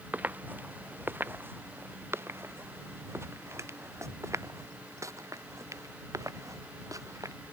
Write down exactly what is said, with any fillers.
(no speech)